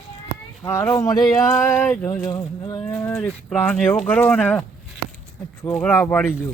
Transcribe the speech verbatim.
સારો મળી જાય પ્લાન એવો કરો ને છોકરા પાડી દો.